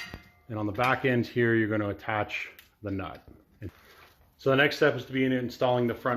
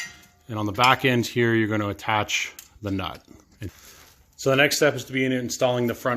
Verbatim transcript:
And on the back end here, you're going to attach the nut. So the next step is to be installing the front